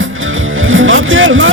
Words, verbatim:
Up there,